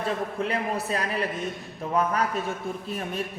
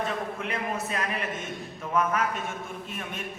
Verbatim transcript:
जब खुले मुंह से आने लगी तो वहाँ के जो तुर्की अमीर थे